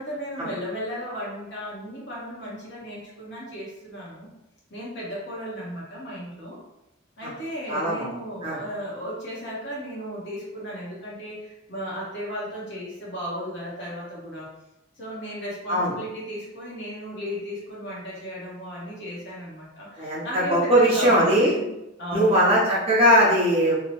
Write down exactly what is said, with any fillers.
తర్వాత నేను మెల్లమెల్లగా వంట అన్ని పనులు మంచిగా నేర్చుకున్నా, చేస్తున్నాను. నేను పెద్ద కోడలిననమాట మా ఇంట్లో. ఆ! అయితే చాలా నేను బావుంది. ఆ! ఆహ్, వచ్చేసాక నేను తీసుకున్నాను. ఎందుకంటే మా అత్తయ్య వాళ్ళతోని చేయిస్తే బాగోదు గదా! తర్వాత గూడా. సో, నేను అవును. రెస్పాన్సిబిలిటీ తీసుకొని, నేను లీడ్ తీసుకొని వంట చేయడము అన్నీ చేశాననమాట. ఎంత నాకేం గొప్ప పెద్దగా విషయం అది. అవును. నువ్వు అలా చక్కగా అది